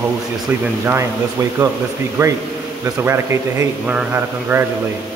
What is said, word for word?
Host, your sleeping giant. Let's wake up. Let's be great. Let's eradicate the hate. Learn how to congratulate.